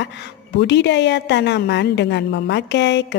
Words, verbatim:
budidaya tanaman dengan memakai